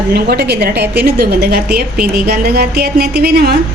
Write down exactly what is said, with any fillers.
කොට ගෙදරට ඇති වෙන දුගඳ ගතිය, පිරි ගඳ ගතියක් නැති වෙනවා.